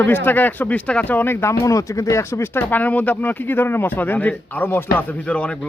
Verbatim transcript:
বিশ টাকা একশো বিশ টাকা আছে, অনেক দাম মনে হচ্ছে, কিন্তু একশো বিশ টাকা পানের মধ্যে আপনারা কি কি ধরনের মশলা দেন? আরো মশলা আছে ভিতরে অনেকগুলো।